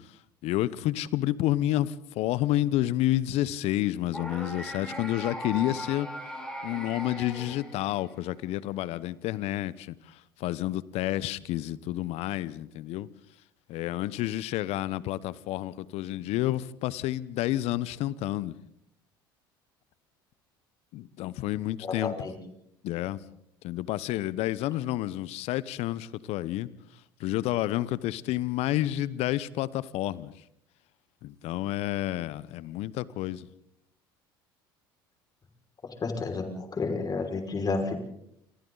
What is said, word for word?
Eu é que fui descobrir por minha forma em dois mil e dezesseis, mais ou menos dezessete, quando eu já queria ser um nômade digital, que eu já queria trabalhar da internet, fazendo tasks e tudo mais, entendeu? É, antes de chegar na plataforma que eu estou hoje em dia, eu passei dez anos tentando. Então, foi muito tempo. É, entendeu? Passei dez anos não, mas uns sete anos que eu estou aí. Outro dia eu estava vendo que eu testei mais de dez plataformas. Então, é, é muita coisa. Com certeza, porque a gente já